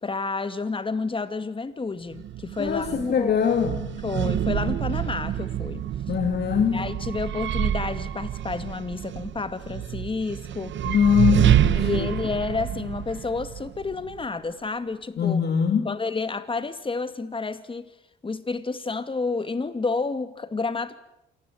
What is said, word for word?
para a Jornada Mundial da Juventude, que foi Nossa, lá no... que legal. Foi, foi lá no Panamá que eu fui. Uhum. Aí tive a oportunidade de participar de uma missa com o Papa Francisco. Uhum. E ele era, assim, uma pessoa super iluminada, sabe? Tipo, uhum. quando ele apareceu, assim, parece que o Espírito Santo inundou o gramado